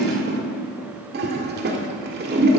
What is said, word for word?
(no speech)